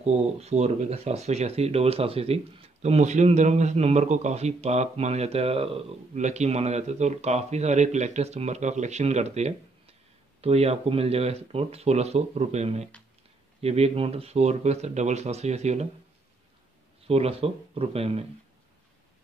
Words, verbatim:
को सौ रुपये का सात सौ छियासी डबल सात सौ छियासी। तो मुस्लिम धर्म में इस नंबर को काफ़ी पाक माना जाता है, लकी माना जाता है। तो काफ़ी सारे कलेक्टर्स नंबर का कलेक्शन करते हैं। तो ये आपको मिल जाएगा इस नोट सोलह सौ रुपये में। ये भी एक नोट सौ रुपये का डबल सात सौ छियासी वाला सोलह सौ रुपये में।